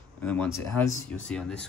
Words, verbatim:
And then once it has, you'll see on this